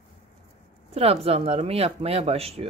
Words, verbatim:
Trabzanlarımı yapmaya başlıyorum.